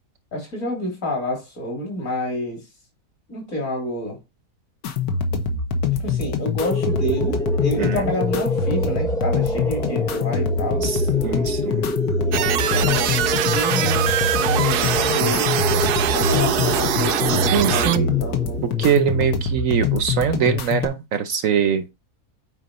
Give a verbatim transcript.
Acho que eu já ouvi falar sobre, mas não tenho algo. Tipo assim, eu gosto dele. Ele trabalhava numa firma, né? Que tava cheio de gente lá e tal. Sim, sim. Sim, sim. Porque ele meio que. O sonho dele, né, era, era ser